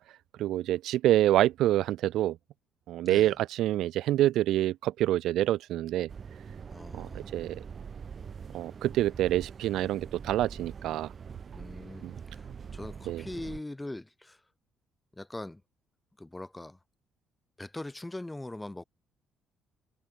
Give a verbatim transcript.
그리고 이제 집에 와이프한테도 어 매일 네. 아침에 이제 핸드 드립 커피로 이제 내려 주는데 어 이제 어. 어 그때그때 레시피나 이런 게 또 달라지니까 음. 음 저는 네. 커피를 약간 그 뭐랄까 배터리 충전용으로만 먹